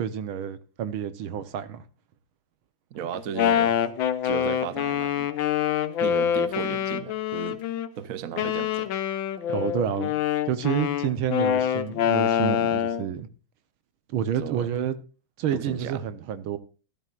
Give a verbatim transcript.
最近的 N B A 季后赛吗？有啊，最近季后赛发生的令人跌破眼镜的，就是都没有想到会这样子。哦，对啊，尤其是今天的新新闻，就是我觉得我觉得最近就是很很多